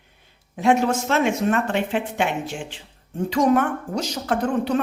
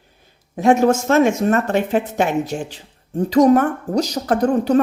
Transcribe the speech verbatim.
لهاد الوصفه لازم نعطي ريفات تاع الدجاج. نتوما واش تقدروا نتوما